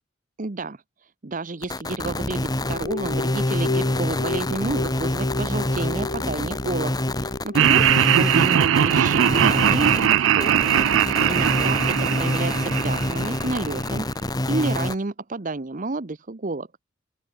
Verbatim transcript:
Да, даже если дерево выглядит здоровым, вредители грибковой болезни могут вызвать пожелтение, пода и колом. Например, пустотелые клещи или грибковые. Иногда это проявляется пятнами, налетом или ранним опаданием молодых иголок.